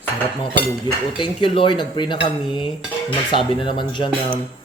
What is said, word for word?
Sarap mga kalugit. O, thank you Lord. Nag-pray na kami. Magsabi na naman dyan na